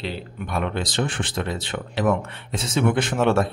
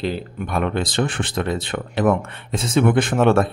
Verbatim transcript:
কি ভালো রয়েছো, সুস্থ রয়েছো এবং এসএসসি ভোকেশনাল ও